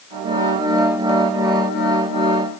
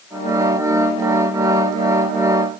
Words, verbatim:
(no speech)